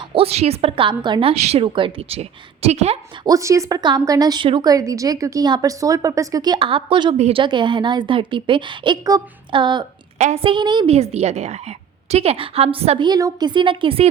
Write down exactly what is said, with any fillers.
उस चीज़ पर काम करना शुरू कर दीजिए, ठीक है। उस चीज़ पर काम करना शुरू कर दीजिए, क्योंकि यहाँ पर सोल पर्पस, क्योंकि आपको जो भेजा गया है ना इस धरती पे, एक आ, ऐसे ही नहीं भेज दिया गया है, ठीक है। हम सभी लोग किसी न किसी